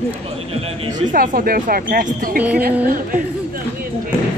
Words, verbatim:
She sounds so damn sarcastic.